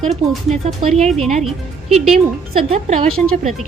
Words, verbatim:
कर पोहोचण्याचा पर्याय देणारी ही डेमो सध्या प्रवाशांच्या प्रतीक्षेत